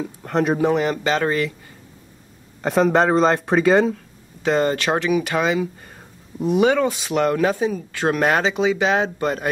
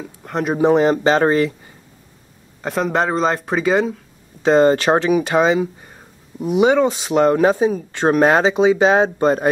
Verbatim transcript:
one hundred milliamp battery. I found the battery life pretty good. The charging time, little slow, nothing dramatically bad, but I